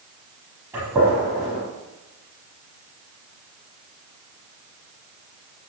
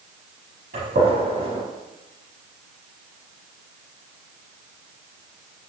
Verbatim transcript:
(no speech)